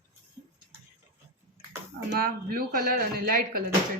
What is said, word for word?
આમાં blue colour અને light કલરની ચટણી